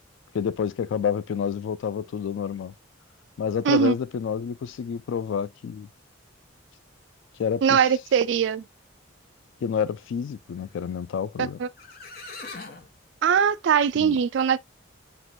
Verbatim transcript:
Porque depois que acabava a hipnose voltava tudo ao normal. Mas através uhum. da hipnose ele conseguiu provar que, que era... Não era histeria. Que não era físico, né? Que era mental o problema. Uhum. Ah, tá, entendi. Então, na...